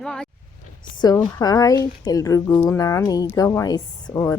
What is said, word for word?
so hi ಎಲ್ರಿಗೂ, ನಾನು ಈಗ ವಾಯ್ಸ್ ಓವರ್